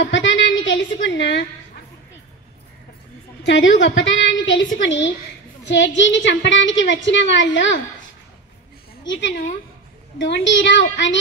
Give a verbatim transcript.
గొప్పతనాన్ని తెలుసుకున్న చదువు గొప్పతనాన్ని తెలుసుకుని షేర్జీని చంపడానికి వచ్చిన వాళ్ళలో ఇతను దోండీరావు అనే